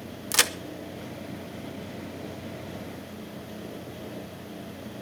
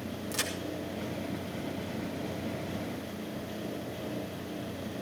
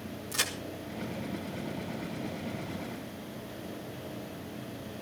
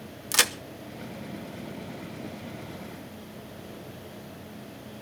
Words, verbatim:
(no speech)